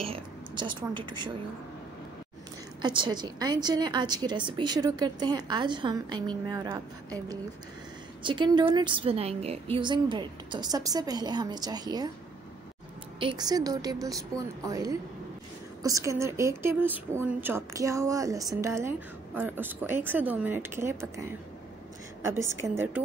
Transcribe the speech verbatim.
है, just wanted to show you. अच्छा जी, आइए चलें आज की रेसिपी शुरू करते हैं। आज हम आई I मीन mean, मैं और आप आई बिलीव चिकन डोनट्स बनाएंगे यूजिंग ब्रेड। तो सबसे पहले हमें चाहिए एक से दो टेबलस्पून ऑयल, उसके अंदर एक टेबलस्पून चॉप किया हुआ लहसुन डालें और उसको एक से दो मिनट के लिए पकाएं। अब इसके अंदर टू